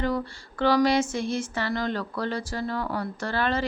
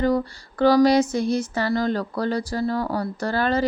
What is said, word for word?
କ୍ରୋମେ ସେହି ସ୍ଥାନ ଲୋକଲୋଚନ ଅନ୍ତରାଳରେ